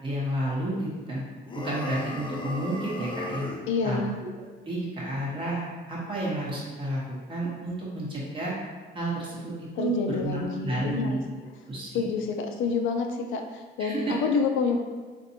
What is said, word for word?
yang lalu gitu kan, bukan berarti untuk mengungkit ya, Kak, ya, Iya. tapi lebih ke arah apa yang harus kita lakukan untuk mencegah hal tersebut itu Terjadi berulang lagi, kembali, iya, gitu sih. setuju sih, Kak, setuju banget sih, Kak, dan aku juga punya